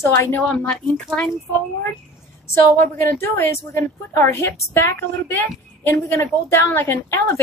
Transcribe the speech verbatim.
so I know I'm not inclining forward. So what we're going to do is we're going to put our hips back a little bit, and we're going to go down like an elevator.